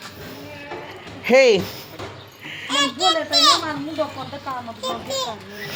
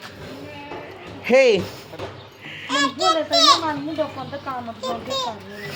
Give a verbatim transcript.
Hey.